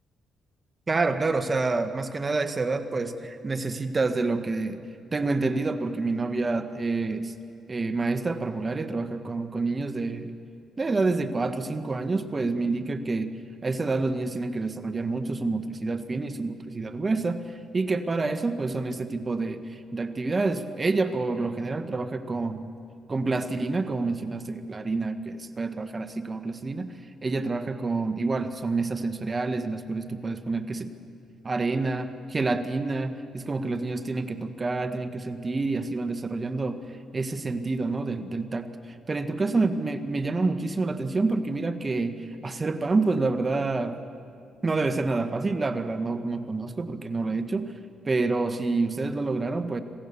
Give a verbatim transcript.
Claro, claro, o sea, más que nada a esa edad, pues necesitas de lo que tengo entendido, porque mi novia es eh, maestra parvularia, trabaja con, con niños de, de edades de cuatro o cinco años, pues me indica que a esa edad los niños tienen que desarrollar mucho su motricidad fina y su motricidad gruesa, y que para eso, pues son este tipo de, de actividades. Ella, por lo general, trabaja con, con plastilina, como mencionaste, la harina que se puede trabajar así con plastilina. Ella trabaja con, igual, son mesas sensoriales en las cuales tú puedes poner, qué sé, arena, gelatina. Es como que los niños tienen que tocar, tienen que sentir y así van desarrollando ese sentido, ¿no? Del, del tacto. Pero en tu caso me, me, me llama muchísimo la atención porque mira que hacer pan, pues la verdad, no debe ser nada fácil. La verdad, no, no conozco porque no lo he hecho. Pero si ustedes lo lograron, pues